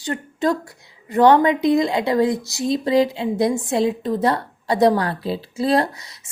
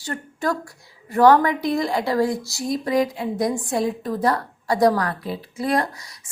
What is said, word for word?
to took raw material at a very cheap rate and then sell it to the other market. Clear?